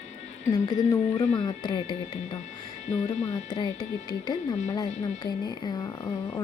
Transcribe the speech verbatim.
നമുക്കിത് നൂറ് മാത്രമായിട്ട് കിട്ടും കേട്ടോ. നൂറ് മാത്രമായിട്ട് കിട്ടിയിട്ട് നമ്മൾ നമുക്കതിനെ